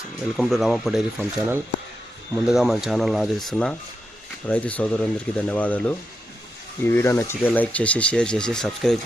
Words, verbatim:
Welcome to Ramappa dairy farm channel. ముందుగా మన ఛానల్ని ఆదరిస్తున్న రైతు సోదరులందరికీ ధన్యవాదాలు. ఈ వీడియో నచ్చితే లైక్ చేసి షేర్ చేసి సబ్స్క్రైబ్